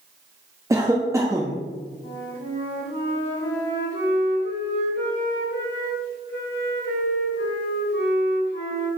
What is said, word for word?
(no speech)